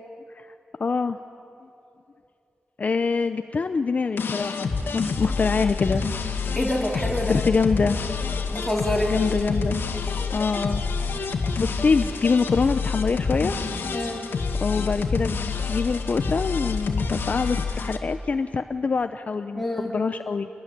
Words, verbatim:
اه. آه، جبتها من دماغي بصراحة. مخ- مخترعاها كده. ايه ده؟ طب حلو ده. بس جامدة. بتهزري؟ جامدة جامدة. اه. آه. بصي، بتجيبي المكرونة بتحمريها شوية، وبعد كده بتجيبي الكوسة ومقطعها بس حلقات، يعني بس قد بعض، حاولي مم. متكبرهاش قوي.